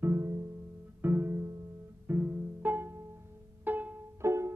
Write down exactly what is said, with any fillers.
(no speech)